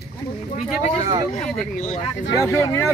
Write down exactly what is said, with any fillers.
BJP के लोग ये देखिए वो